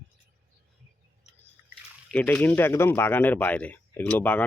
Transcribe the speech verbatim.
এটা কিন্তু একদম বাগানের বাইরে, এগুলো বাগান